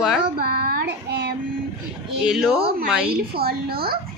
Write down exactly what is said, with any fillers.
বার M এলো mile follow